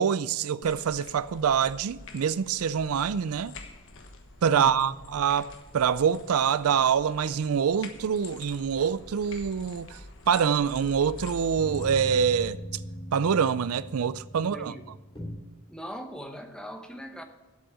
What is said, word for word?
Depois eu quero fazer faculdade, mesmo que seja online, né? Para para voltar a dar aula, mas em um outro, em um outro parâmetro, um outro é, panorama, né? Com outro panorama. Não, pô, legal, que legal.